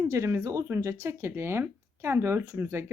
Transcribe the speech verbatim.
Zincirimizi uzunca çekelim. Kendi ölçümüze göre